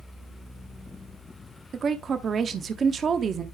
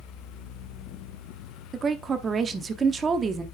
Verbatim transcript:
The great corporations who control these